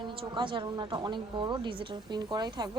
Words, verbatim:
চোখ আছে আর ওনাটা অনেক বড়, ডিজিটাল প্রিন্ট করাই থাকবে।